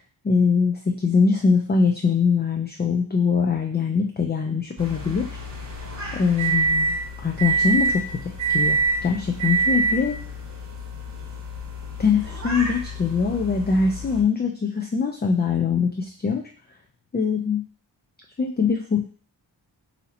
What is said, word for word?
sekizinci sınıfa geçmenin vermiş olduğu o ergenlik de gelmiş olabilir. Ee, arkadaşlarım da çok kötü etkiliyor. Gerçekten sürekli teneffüsten geç geliyor ve dersin onuncu dakikasından sonra dahil olmak istiyor. Ee, sürekli bir